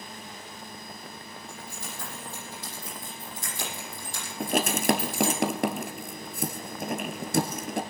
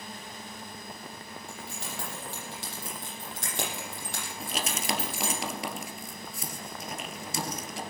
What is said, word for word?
(no speech)